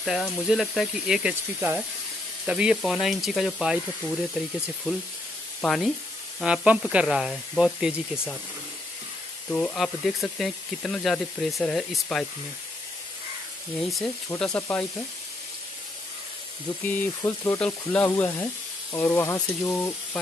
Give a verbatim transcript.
मुझे लगता है कि एक एचपी का है, तभी ये पौना इंची का जो पाइप है पूरे तरीके से फुल पानी पंप कर रहा है बहुत तेज़ी के साथ। तो आप देख सकते हैं कितना ज़्यादा प्रेशर है इस पाइप में। यहीं से छोटा सा पाइप है जो कि फुल थ्रोटल खुला हुआ है और वहाँ से जो